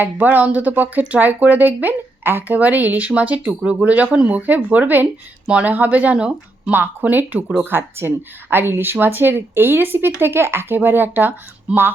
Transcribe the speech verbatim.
একবার অন্তত পক্ষে ট্রাই করে দেখবেন। একেবারে ইলিশ মাছের টুকরোগুলো যখন মুখে ভরবেন মনে হবে যেন মাখনের টুকরো খাচ্ছেন। আর ইলিশ মাছের এই রেসিপির থেকে একেবারে একটা মা